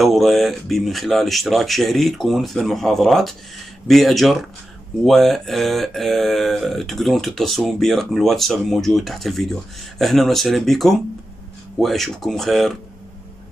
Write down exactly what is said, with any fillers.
دورة من خلال اشتراك شهري تكون ثمان محاضرات بأجر، وتقدرون تتصلون برقم الواتساب الموجود تحت الفيديو. أهلا وسهلا بكم وأشوفكم خير.